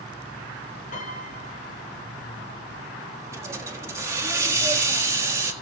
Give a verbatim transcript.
(no speech)